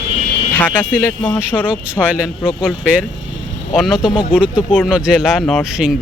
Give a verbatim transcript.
ঢাকা সিলেট মহাসড়ক ছয় লেন প্রকল্পের অন্যতম গুরুত্বপূর্ণ জেলা নরসিংদী।